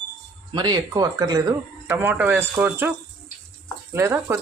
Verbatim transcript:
మరి ఎక్కువ అక్కర్లేదు. టమాటో వేసుకోవచ్చు లేదా కొద్ది